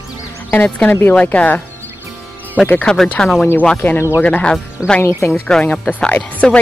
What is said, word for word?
and it's going to be like a like a covered tunnel when you walk in, and we're going to have viney things growing up the side. So right